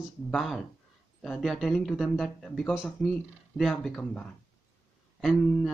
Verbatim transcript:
bad. Uh, they are telling to them that because of me they have become bad. And